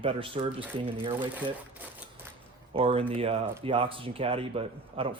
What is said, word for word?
better served just being in the airway kit or in the uh, the oxygen caddy, but I don't